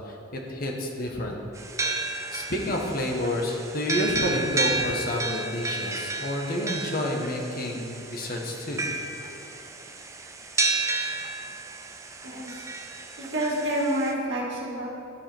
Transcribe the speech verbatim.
it hits different. Speaking of flavors, do you usually go for salad dishes or do you enjoy making desserts too? Because they're more flexible.